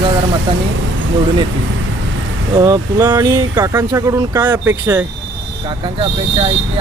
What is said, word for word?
हजार मतांनी निवडून येतील. तुला आणि काकांच्याकडून काय अपेक्षा आहे? काकांच्या अपेक्षा आहे की